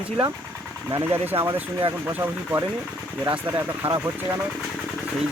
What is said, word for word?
ছিলাম ম্যানেজার এসে আমাদের সঙ্গে এখন বসাবসি করেনি যে রাস্তাটা এত খারাপ হচ্ছে কেন, সেই